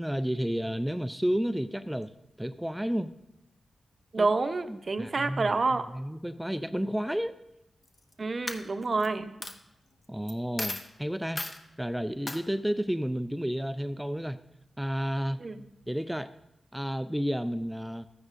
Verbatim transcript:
À, vậy thì uh, nếu mà sướng thì chắc là phải khoái đúng không? Đúng, chính à, xác rồi đó. Khoái khoái thì chắc bánh khoái á. Ừ, đúng rồi. Ồ, hay quá ta. Rồi rồi, tới tới tới phiên mình mình chuẩn bị thêm câu nữa coi. À, ừ. Vậy đấy coi. À, bây giờ mình uh,